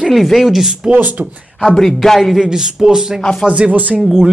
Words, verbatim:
que ele veio disposto a brigar, ele veio disposto a fazer você engolir